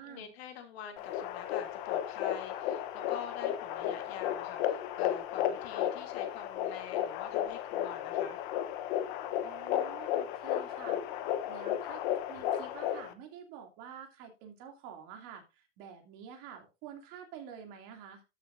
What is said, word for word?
เน้นให้รางวัลกับสุนัขอะจะปลอดภัยแล้วก็ได้ผลระยะยาวอะค่ะเอ่อกว่าวิธีที่ใช้ความรุนแรงหรือว่าทำให้กลัวนะคะ อ๋อโอเคค่ะแล้วถ้าในคลิปอะค่ะไม่ได้บอกว่าใครเป็นเจ้าของอะค่ะแบบนี้อะค่ะควรข้ามไปเลยไหมอะคะ